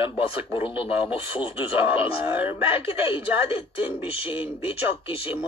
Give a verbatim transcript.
Basık burunlu namussuz düzenbaz. Ömer, belki de icat ettiğin bir şeyin birçok kişi